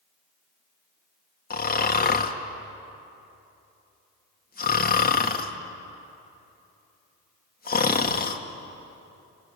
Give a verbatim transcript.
(no speech)